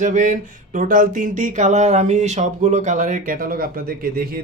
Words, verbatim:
যাবেন। টোটাল তিনটি কালার, আমি সবগুলো কালারের ক্যাটালগ আপনাদেরকে দেখিয়ে